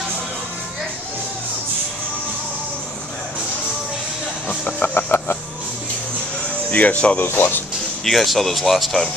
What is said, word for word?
You guys saw those last. You guys saw those last time.